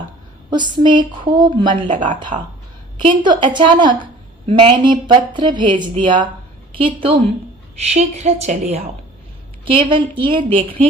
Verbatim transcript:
उसमें खूब मन लगा था, किंतु अचानक मैंने पत्र भेज दिया कि तुम शीघ्र चले आओ, केवल ये देखने